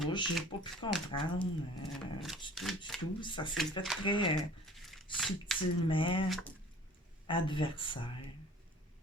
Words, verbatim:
Moi, j'ai pas pu comprendre euh, du tout, du tout. Ça s'est fait très euh, subtilement adversaire.